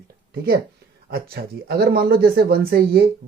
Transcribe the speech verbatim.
ठीक है। अच्छा जी, अगर मान लो जैसे वन से ये